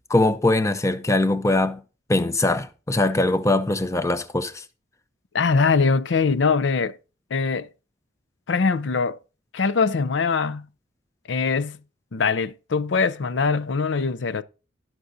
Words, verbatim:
¿Cómo pueden hacer que algo pueda pensar? O sea, que algo pueda procesar las cosas. Ah, dale, ok, no, hombre. Eh, por ejemplo, que algo se mueva es, dale, tú puedes mandar un uno y un cero.